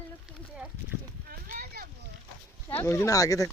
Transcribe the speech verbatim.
ওই জন্য আগে থাকতে